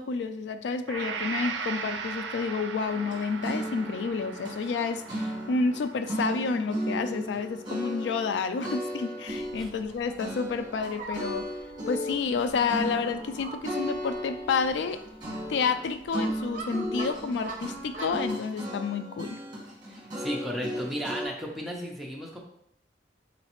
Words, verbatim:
Julio César Chávez, pero ya que me compartes esto digo, wow, noventa es increíble, o sea, eso ya es un súper sabio en lo que hace, ¿sabes? Es como un Yoda, algo así, entonces está súper padre, pero pues sí, o sea, la verdad que siento que es un deporte padre, teátrico en su sentido como artístico, entonces está muy cool. Sí, correcto. Mira, Ana, ¿qué opinas si seguimos con